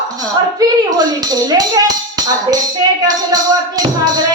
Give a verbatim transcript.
और फिर ही होली खेलेंगे और देखते हैं कैसे लोग होती है